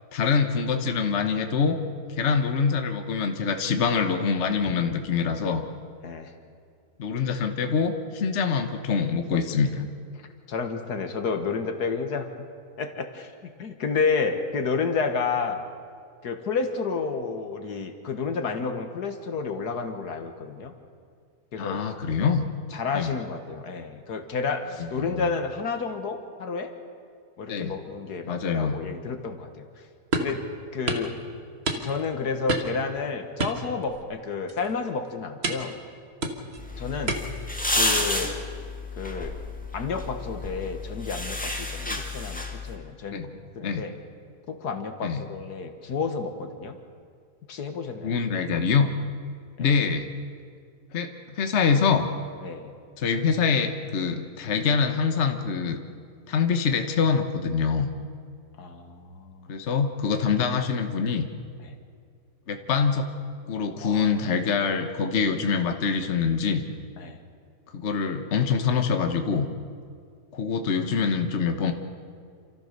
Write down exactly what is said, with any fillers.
다른 군것질은 많이 해도 계란 노른자를 먹으면 제가 지방을 너무 많이 먹는 느낌이라서 예. 노른자는 빼고 흰자만 보통 먹고 있습니다. 저랑 비슷하네요. 저도 노른자 빼고 흰자. 근데 그 노른자가 그 콜레스테롤이 그 노른자 많이 먹으면 콜레스테롤이 올라가는 걸로 알고 있거든요. 그래서 아, 그래요? 네. 잘하시는 것 같아요. 예. 그 계란 음, 노른자는 하나 정도 하루에 뭐 이렇게 네, 먹는 게 맞아요. 맞다고 얘기 들었던 것 같아요. 근데 그 저는 그래서 계란을 쪄서 먹, 아니, 그 삶아서 먹지는 않고요. 저는 그, 그 압력밥솥에 전기 압력밥솥 있잖아요. 쿠쿠나 뭐 쿠천이나 저희는 네, 뭐 네, 쓰는데 쿠쿠 네. 압력밥솥에 구워서 먹거든요. 혹시 해보셨나요? 구운 달걀이요? 네. 네, 회, 회사에서 네. 저희 회사에 그 달걀은 항상 그 탕비실에 채워놓거든요. 아, 그래서 그거 담당하시는 분이 네. 맥반석으로 구운 달걀 거기에 요즘에 맛들리셨는지 네. 그거를 엄청 사놓으셔가지고 그것도 요즘에는 좀 몇 번